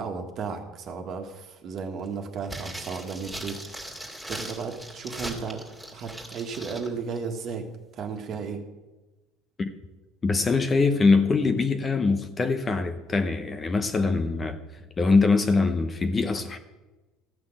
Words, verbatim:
هو بتاعك، سواء بقى في زي ما قلنا في كهف أو سواء بني بيت. تقدر بقى تشوف انت هتعيش الأيام اللي جاية ازاي، تعمل فيها ايه. بس أنا شايف إن كل بيئة مختلفة عن التانية. يعني مثلا لو أنت مثلا في بيئة صح